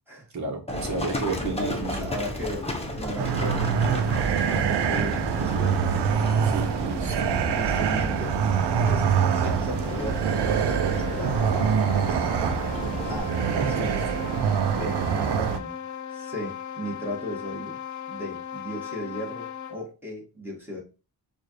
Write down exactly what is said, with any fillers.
Claro, sì, anche io, quindi non non è che non è che non è che sì, quindi semplicemente esatto, volevo appunto ah, sí, C, nitrato de sodio, D, dióxido de hierro o E, dióxido